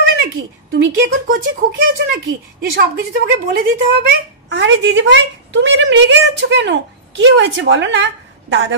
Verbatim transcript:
হবে নাকি? তুমি কি এখন কচি খুকি আছো নাকি যে সবকিছু তোমাকে বলে দিতে হবে? আরে দিদি ভাই, তুমি এরকম রেগে যাচ্ছ কেন? কি হয়েছে বলো না? দাদা